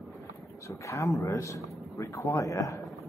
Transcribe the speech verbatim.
So cameras require